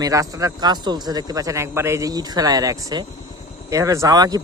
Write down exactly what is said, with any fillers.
রাস্তাটার কাজ চলছে দেখতে পাচ্ছেন, একবারে এই যে ইট ফেলায় রাখছে, এভাবে যাওয়া কি